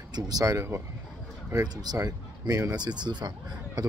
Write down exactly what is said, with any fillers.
阻塞的话 ，OK， 阻塞没有那些脂肪，它都